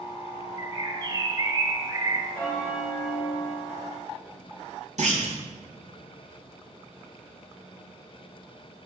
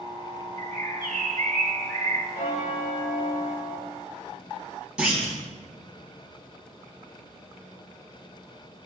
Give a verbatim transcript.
(no speech)